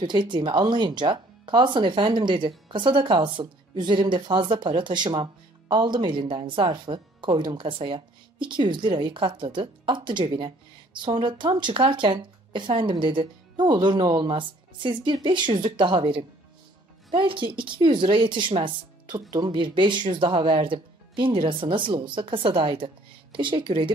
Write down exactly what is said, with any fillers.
tereddüt ettiğimi anlayınca "Kalsın efendim" dedi. "Kasada kalsın. Üzerimde fazla para taşımam." Aldım elinden zarfı, koydum kasaya. iki yüz lirayı katladı, attı cebine. Sonra tam çıkarken "Efendim" dedi. "Ne olur ne olmaz. Siz bir beş yüzlük daha verin." Belki iki yüz lira yetişmez. Tuttum bir beş yüz daha verdim. Bin lirası nasıl olsa kasadaydı. Teşekkür edip